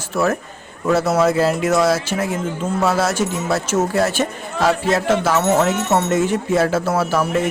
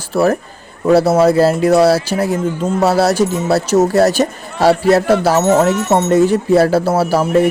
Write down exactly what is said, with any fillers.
আসতে পারে, ওটা তোমার গ্যারান্টি দেওয়া যাচ্ছে না। কিন্তু দুম বাঁধা আছে, ডিম বাচ্চা ওকে আছে। আর পেয়ারটার দামও অনেকই কম লেগেছে, পেয়ারটা তোমার দাম লেগেছে